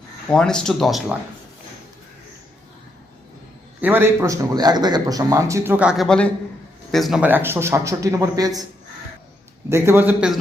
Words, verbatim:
One is to দশ লাখ। এবার এই প্রশ্নগুলো এক দাগের প্রশ্ন, মানচিত্র কাকে বলে? পেজ নম্বর একশো সাতষট্টি নম্বর পেজ দেখতে পাচ্ছেন। পেজ